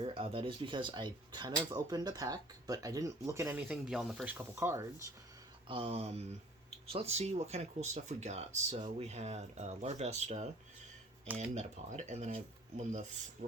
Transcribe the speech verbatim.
Uh, that is because I kind of opened a pack, but I didn't look at anything beyond the first couple cards. Um, so let's see what kind of cool stuff we got. So we had uh, Larvesta and Metapod, and then I, when the f